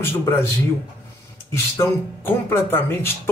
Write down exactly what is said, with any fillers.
no Brasil estão completamente